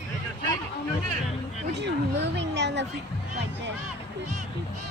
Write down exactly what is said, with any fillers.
We're just moving down the like this.